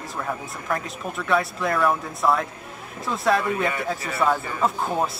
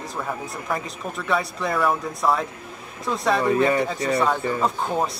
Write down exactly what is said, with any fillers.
We're having some prankish poltergeists play around inside, so sadly oh, we yes, have to exorcise yes, them. Yes. Of course.